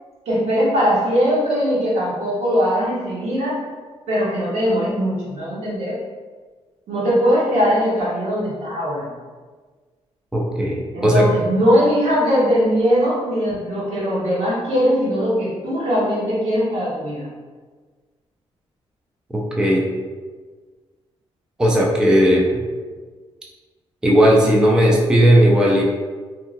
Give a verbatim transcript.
que esperes para siempre ni que tampoco lo hagas enseguida, pero que no te demores mucho, ¿me hago entender? No te puedes quedar en el camino donde estás ahora. Ok. O sea, Entonces, no elijas desde el miedo ni de lo que los demás quieren, sino lo que tú realmente quieres para tu vida. ok. O sea que igual si no me despiden, igual y